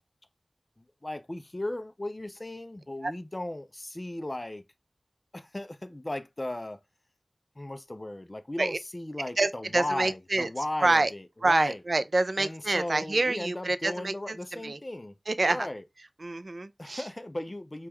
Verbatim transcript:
like we hear what you're saying, but Yeah. we don't see like like the what's the word? Like we Right, don't it see it like does the it doesn't make why, the sense. why of Right, it, right, right? right, doesn't make And sense. I so hear we end you, but up it doesn't doing make the r sense the to same me. thing, Yeah. right? Mhm. But you but you